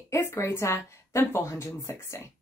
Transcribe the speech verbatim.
is greater than four hundred sixty.